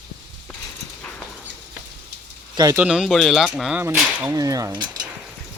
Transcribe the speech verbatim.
ไก่ตัวนั้นมันบริลักนะมันเอาง่าย